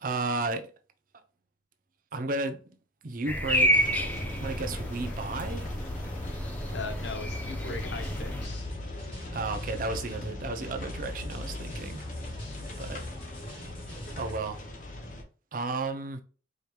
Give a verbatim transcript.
Uh, I'm gonna you break. I'm gonna guess we buy. Uh, no, it's you break, I fix. Oh, okay, that was the other. That was the other direction I was thinking. But oh well. Um.